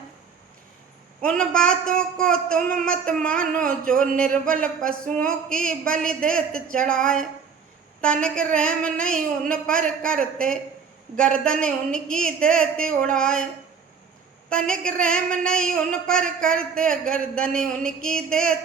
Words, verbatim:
उन बातों को तुम मत मानो जो निर्बल पशुओं की बलि देत चढ़ाए। तनिक रहम नहीं उन पर करते, गर्दन उनकी देते उड़ाए। तनिक रहम नहीं उन पर करते, गर्दन उनकी देते